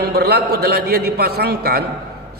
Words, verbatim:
yang berlaku adalah dia dipasangkan